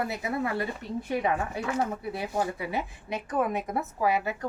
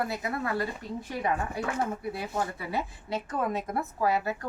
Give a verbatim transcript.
വന്നേക്കുന്ന നല്ലൊരു പിങ്ക് ഷെയ്ഡാണ്. ഇത് നമുക്ക് ഇതേപോലെ തന്നെ നെക്ക് വന്നേക്കുന്ന സ്ക്വയർ നെക്ക്